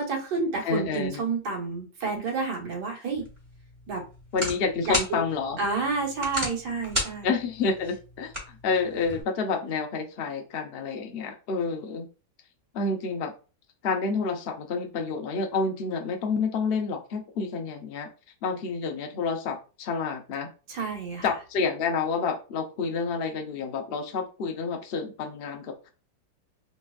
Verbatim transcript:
ก็จะขึ้นแต่เคนกินออ ๆ ส้มตำ แฟนก็จะถามแล้วว่า "เฮ้ย แบบ วันนี้อยากกินส้มตอยากกิน" ำเหรอ? อา ใช่ ๆ ๆ เออ ๆ ก็จะแบบแนวคล้าย ๆ กัน อะไรอย่างเงี้ย เออ เอาจริง ๆ แบบการเล่นโทรศัพท์มันก็มีประโยชน์เนาะ อย่างเอาจริง ๆ อะไม่ต้อง ไม่ต้องเล่นหรอก แค่คุยกันอย่างเงี้ย บางทีเดี๋ยวเนี้ยโทรศัพท์ฉลาดนะ ใช่จคั่บะ เสียงได้นะว่าแบบเราคุยเรื่องอะไรกันอยู่ อย่างแบบเราชอบคุยเรื่องแบบเสริมความงามกับ